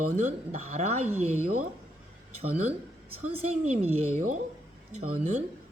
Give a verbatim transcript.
저는 나라이에요. 저는 선생님이에요. 저는